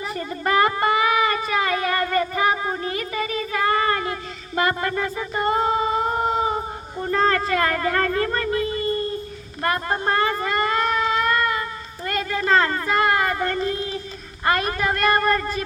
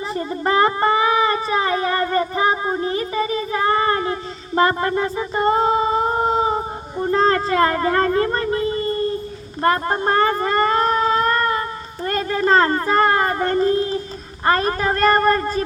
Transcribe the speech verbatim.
लक्षित बापाच्या या व्यथा कुणीतरी जाणी, बाप नसतो कुणाच्या ध्यानी मनी, बाप माझा वेदनांचा धनी, आई तव्यावरची